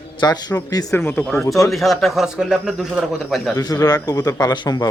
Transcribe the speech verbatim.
চারশো পিসের মতো কবুতর, চল্লিশ হাজার টাকা খরচ করলে আপনি দুশো জোড়া কবুতর পালতে দুশো জোড়া কবুতর পালা সম্ভব।